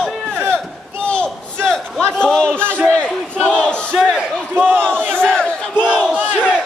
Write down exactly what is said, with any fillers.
Bullshit! Bullshit! Bullshit! Bullshit! Bullshit!